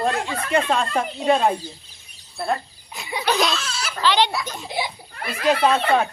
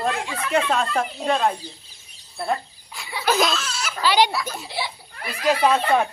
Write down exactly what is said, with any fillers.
और इसके साथ साथ इधर आइए, अरे इसके साथ साथ